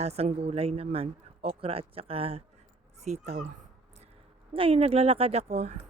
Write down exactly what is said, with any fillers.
Lasang gulay naman, okra at saka sitaw. Ngayon naglalakad ako